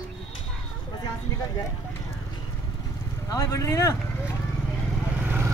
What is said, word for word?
बस यहाँ से निकल जाए। हाँ भाई बन रही है ना।